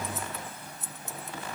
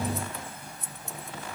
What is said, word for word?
(no speech)